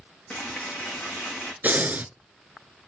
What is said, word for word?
(no speech)